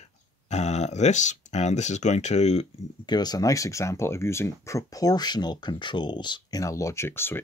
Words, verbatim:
uh, this, and this is going to give us a nice example of using proportional controls in a logic switch.